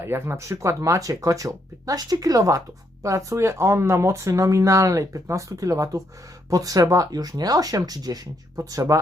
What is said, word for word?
Jak na przykład macie kocioł piętnaście kilowatów, pracuje on na mocy nominalnej piętnaście kilowatów, potrzeba już nie osiem czy dziesięć, potrzeba